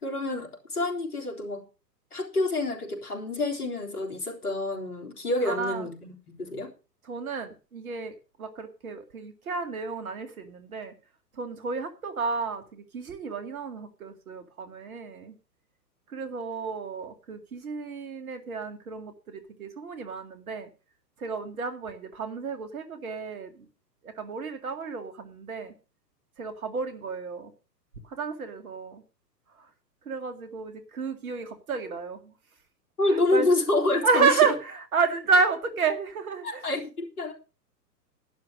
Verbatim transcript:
그러면 수아님께서도 뭐 학교 생활 그렇게 밤새시면서 있었던 기억에 남는 아, 그런 거 있으세요? 저는 이게 막 그렇게 되게 유쾌한 내용은 아닐 수 있는데, 저는 저희 학교가 되게 귀신이 많이 나오는 학교였어요, 밤에. 그래서 그 귀신에 대한 그런 것들이 되게 소문이 많았는데, 제가 언제 한번 이제 밤새고 새벽에 약간 머리를 감으려고 갔는데 제가 봐버린 거예요, 화장실에서. 그래가지고 이제 그 기억이 갑자기 나요. 헐, 너무 왜- 무서워요, 잠시만. 아 진짜요? 어떡해. 아니, 그냥